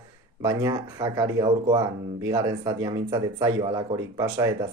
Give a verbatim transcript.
baina Jakari gaurkoan bigarren zatia mintzat ez zaio halakorik pasa eta